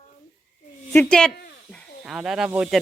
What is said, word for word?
สิบเจ็ดเอาแล้วระโบจะ